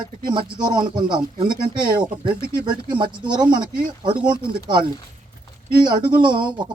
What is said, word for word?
కి మధ్య దూరం అనుకుందాం. ఎందుకంటే ఒక బెడ్కి బెడ్కి మధ్య దూరం మనకి అడుగు ఉంటుంది కాళ్ళు. ఈ అడుగులో ఒక